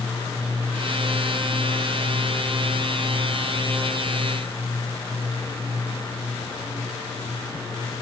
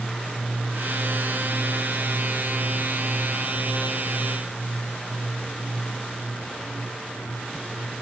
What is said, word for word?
(no speech)